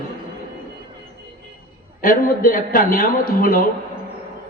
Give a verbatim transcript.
এর মধ্যে একটা নিয়ামত হলো